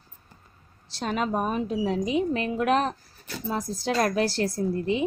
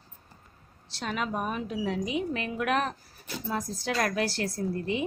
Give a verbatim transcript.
చాలా బాగుంటుందండి. మేము కూడా మా సిస్టర్ అడ్వైస్ చేసింది ఇది.